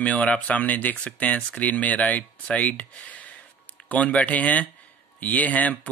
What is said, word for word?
में। और आप सामने देख सकते हैं स्क्रीन में राइट साइड कौन बैठे हैं, ये हैं